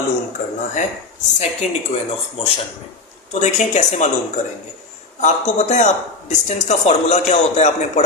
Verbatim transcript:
मालूम करना है सेकंड इक्वेशन ऑफ मोशन में। तो देखिए कैसे मालूम करेंगे। आपको पता है आप डिस्टेंस का फॉर्मूला क्या होता है, आपने पढ़ा